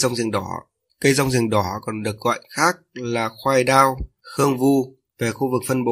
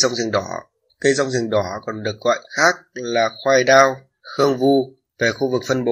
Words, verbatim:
rong giềng đỏ. Cây rong giềng đỏ còn được gọi khác là khoai đao, khương vu. Về khu vực phân bố